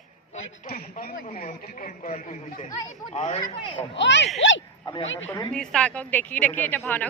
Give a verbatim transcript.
নিশাকক দেখি দেখি এটা ভাওনা